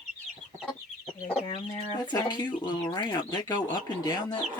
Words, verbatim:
Are they down there okay? That's a cute little ramp. They go up and down that